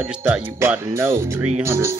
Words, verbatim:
I just thought you ought to know. three hundred